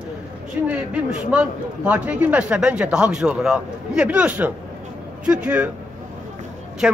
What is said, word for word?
Şimdi bir Müslüman partiye girmezse bence daha güzel olur ha. Niye biliyorsun? Çünkü